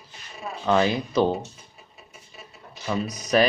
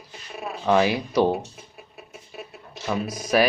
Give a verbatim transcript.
आए तो हम सैर